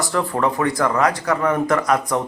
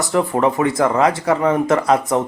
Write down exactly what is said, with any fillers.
महाराष्ट्र फोडाफोडीच्या राजकारणानंतर आज चौथा